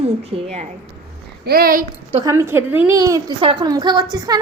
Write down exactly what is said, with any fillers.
মুখে আয়। এই তোকে আমি খেতে দিইনি, তুই সারাক্ষণ মুখে করছিস কেন?